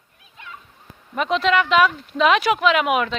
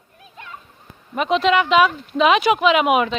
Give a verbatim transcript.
Bak o taraf daha daha çok var ama orada.